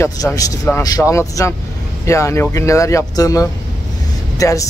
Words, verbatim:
atacağım işte falan, aşağı anlatacağım. Yani o gün neler yaptığımı, ders